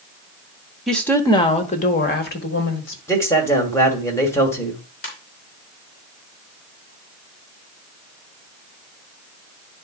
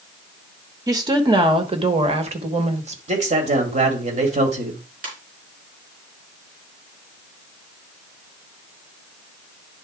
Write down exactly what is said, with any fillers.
He stood now at the door after the woman had spoken. Dick sat down gladly, and they fell to.